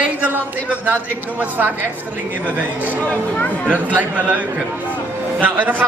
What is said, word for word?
Nederland in beweging. Nou, ik noem het vaak Efteling in beweging. Dat lijkt me leuker. Nou, en dan gaan